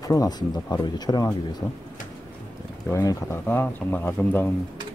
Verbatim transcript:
풀어놨습니다. 바로 이제 촬영하기 위해서. 네, 여행을 가다가 정말 아름다운